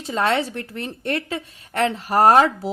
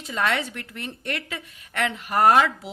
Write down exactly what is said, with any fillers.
which lies between it and hard